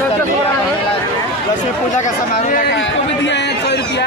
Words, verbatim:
लक्ष्मी पूजा का समारोह इसको भी दिया है सौ रुपया।